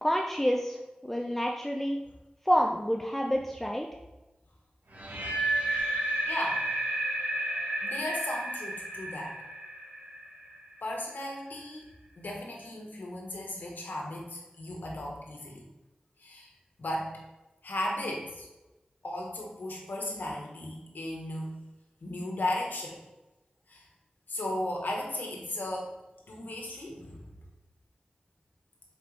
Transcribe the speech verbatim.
conscious will naturally form good habits, right? Yeah, there's some truth to that. Personality definitely influences which habits you adopt easily. But habits also push personality in new direction. So I would say it's a two-way street.